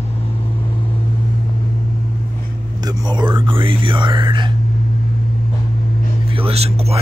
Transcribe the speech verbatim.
The Moore Graveyard. If you listen quietly.